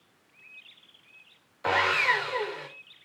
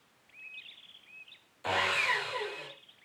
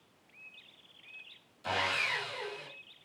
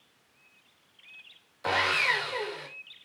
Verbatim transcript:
(no speech)